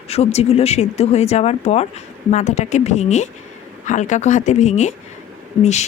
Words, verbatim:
সবজিগুলো সেদ্ধ হয়ে যাওয়ার পর মাথাটাকে ভেঙে হালকা হাতে ভেঙে মিশিয়ে